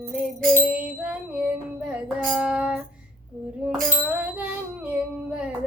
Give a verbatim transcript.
என்னை தெய்வம் என்பதா குருநாதன் என்பதா